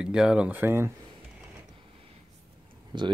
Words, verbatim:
Big guide on the fan.